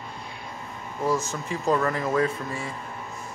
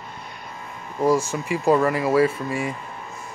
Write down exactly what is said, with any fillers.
Well, some people are running away from me.